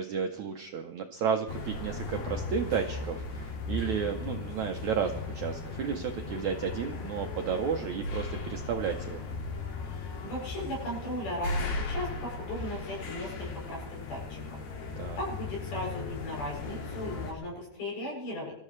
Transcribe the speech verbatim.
сделать лучше? На сразу купить несколько простых датчиков или, ну, знаешь, для разных участков? Или всё-таки взять один, но подороже и просто переставлять его? Вообще для контроля разных участков удобно взять несколько простых датчиков. Так Так. будет сразу видно разницу и можно быстрее реагировать.